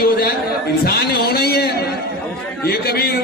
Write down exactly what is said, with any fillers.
हो जाए, इंसान होना ही है ये कभी